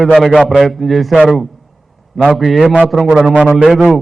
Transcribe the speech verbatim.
విధాలుగా ప్రయత్నం చేశారు. నాకు ఏమాత్రం కూడా అనుమానం లేదు.